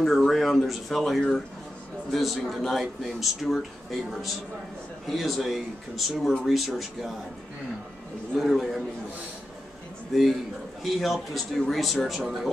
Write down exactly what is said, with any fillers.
Around, there's a fellow here visiting tonight named Stuart Agris. He is a consumer research guide. Mm. Literally, I mean, the he helped us do research on the